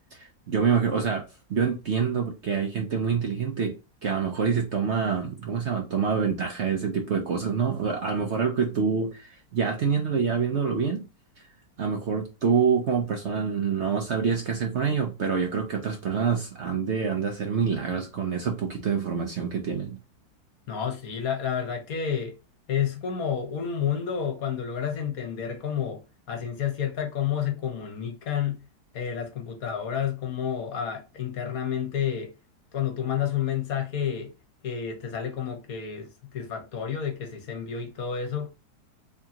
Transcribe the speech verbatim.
Yo me imagino, o sea, yo entiendo porque hay gente muy inteligente que a lo mejor y se toma, ¿cómo se llama? Toma ventaja de ese tipo de cosas, ¿no? O sea, a lo mejor algo que tú, ya teniéndolo, ya viéndolo bien, a lo mejor tú como persona no sabrías qué hacer con ello, pero yo creo que otras personas han de, han de hacer milagros con esa poquito de información que tienen. No, sí, la, la verdad que es como un mundo cuando logras entender como a ciencia cierta cómo se comunican eh, las computadoras, cómo ah, internamente cuando tú mandas un mensaje eh, te sale como que satisfactorio de que sí se envió y todo eso.